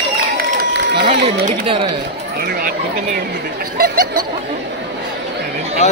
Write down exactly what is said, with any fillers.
பரவாயில்லையே நொறுக்கிட்டாரு.